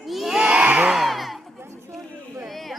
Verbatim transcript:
Ні!